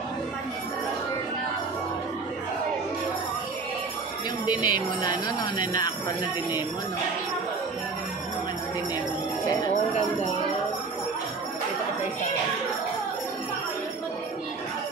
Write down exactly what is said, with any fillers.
Yung dinemo na, no? No, na na-actual na dinemo, no? Yung ano, dinemo. Oo, ang ganda. Ito ka sa isa.